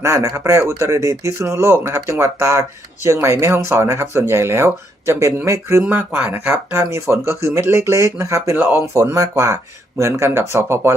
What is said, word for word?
น่านนะครับแพร่อุตรดิตถ์พิษณุโลกนะครับจังหวัดตากเชียงใหม่แม่ฮ่องสอนนะครับส่วนใหญ่แล้วจะเป็นเมฆครึ้มมากกว่านะครับถ้ามีฝนก็คือเม็ดเล็กๆนะครับเป็นละอองฝนมากกว่าเหมือนกันกับสปป.ล